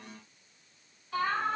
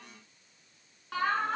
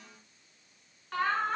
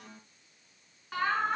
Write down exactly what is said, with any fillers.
(no speech)